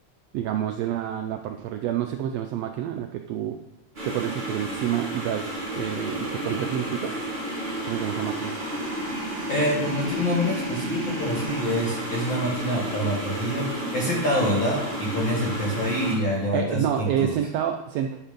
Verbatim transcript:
digamos, de la, la pantorrilla, no sé cómo se llama esa máquina en la que tú te pones el pelo encima y das, eh, y te pones limpitas. ¿Cómo se llama esa máquina? Eh, pues no tiene un nombre específico, pero sí, es, es la máquina para la pantorrilla. Es sentado, ¿verdad? Y pones el peso ahí y ya Eh, levantas no, eh, inclines. sentado, sentado